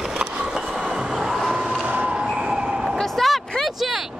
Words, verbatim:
Go stop pitching!